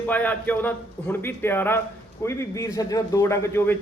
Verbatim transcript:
ਪਾਇਆ ਚੌਦਾਂ ਹੁਣ ਵੀ ਤਿਆਰ ਆ। ਕੋਈ ਵੀ ਵੀਰ ਸੱਜਣ ਦੋ ਡੰਗ ਚੋਵੇ